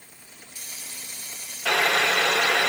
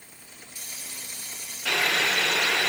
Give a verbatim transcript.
(no speech)